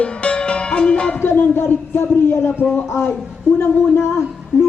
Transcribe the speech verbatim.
Ang love ka ng Gabriela po ay unang-una